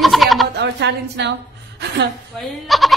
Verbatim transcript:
you say about our challenge now?